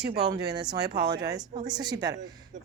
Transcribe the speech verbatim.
too while I'm doing this, so I apologize. Oh, this is actually better.